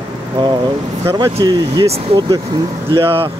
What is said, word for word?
В Хорватии есть отдых для